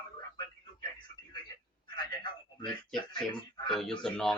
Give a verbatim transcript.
มีเจ็บเข็มตัวอยู่ส่วนนอง